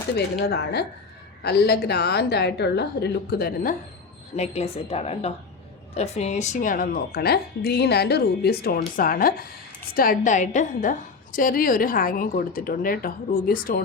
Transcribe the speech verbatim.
വരുന്നതാണ്. നല്ല ഗ്രാൻഡ് ആയിട്ടുള്ള ഒരു ലുക്ക് തരുന്ന നെക്ലേസ് സെറ്റാണ് കേട്ടോ. ഫിനിഷിംഗ് ആണെന്ന് നോക്കണേ. ഗ്രീൻ ആൻഡ് റൂബി സ്റ്റോൺസ് ആണ്. സ്റ്റഡായിട്ട് ഇതാ ചെറിയൊരു ഹാങ്ങിങ് കൊടുത്തിട്ടുണ്ട് കേട്ടോ. Ruby stone